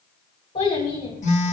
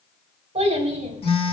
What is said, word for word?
Hola, mire.